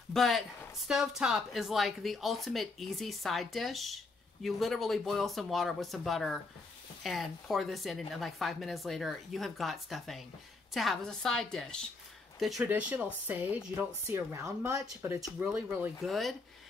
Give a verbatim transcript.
But stovetop is like the ultimate easy side dish. You literally boil some water with some butter and pour this in, and like five minutes later, you have got stuffing to have as a side dish. The traditional sage, you don't see around much, but it's really, really good.